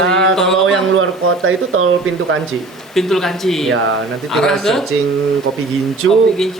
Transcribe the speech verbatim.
Nah, kalau apa? Yang luar kota itu tol Pintu Kanci. Pintu Kanci. Ya, nanti tinggal searching Kopi Gincu. Kopi Gincu.